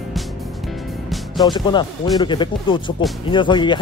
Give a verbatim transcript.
자, 어쨌거나 오늘 이렇게 맥북도 좋고 이 녀석이